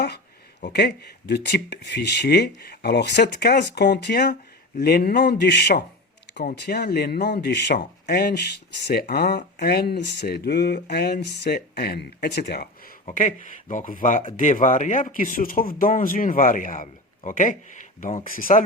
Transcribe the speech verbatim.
ok, de type fichier. Alors, cette case contient les noms des champs. Contient les noms des champs. N C un, N C deux, N C N, et cetera. Ok, donc va, des variables qui se trouvent dans une variable. Ok, donc c'est ça.